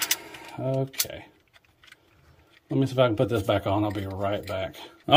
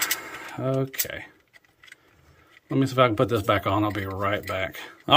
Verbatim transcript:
Okay. Let me see if I can put this back on. I'll be right back.